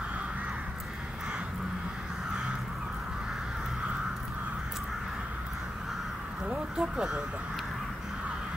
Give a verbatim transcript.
Ovo topla voda.